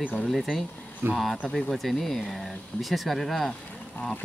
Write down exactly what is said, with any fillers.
नागरिकहरूले चाहिँ तपाईको चाहिँ नि विशेष गरेर